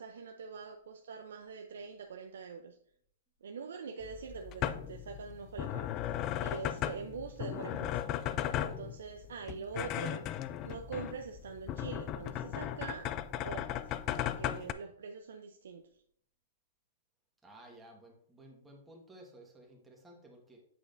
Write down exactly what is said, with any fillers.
pasaje no te va a costar más de treinta, cuarenta euros. En Uber ni qué decirte porque te sacan un ojo a la cara. En bus te demoran. Entonces, ah, y luego no compres estando en Chile. Entonces acá eh, los precios son distintos. Ah, ya, buen, buen, buen punto eso, eso es interesante porque